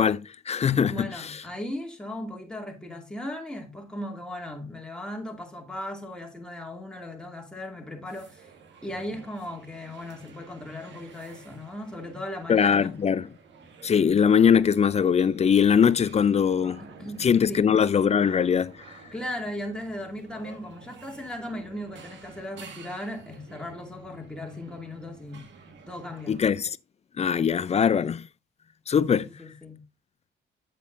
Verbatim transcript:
Bueno, ahí yo un poquito de respiración y después como que, bueno, me levanto paso a paso, voy haciendo de a uno lo que tengo que hacer, me preparo y ahí es como que, bueno, se puede controlar un poquito eso, ¿no? Sobre todo a la Claro, mañana. claro. Sí, en la mañana que es más agobiante y en la noche es cuando sientes que no Sí. lo has logrado en realidad. Claro, y antes de dormir también, como ya estás en la cama y lo único que tenés que hacer es respirar, es cerrar los ojos, respirar cinco minutos y todo cambia. Y caes. Ah, ya, bárbaro. Súper. Sí, sí, sí.